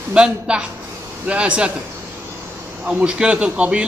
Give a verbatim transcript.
من تحت رئاستك أو مشكلة القبيلة